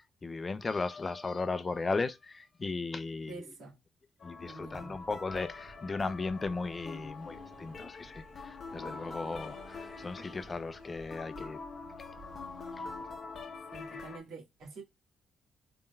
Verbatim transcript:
y vivencias, las, las auroras boreales y, y disfrutando un poco de, de un ambiente muy, muy distinto. Sí, sí, desde luego son sitios a los que hay que ir. Sí, totalmente. Así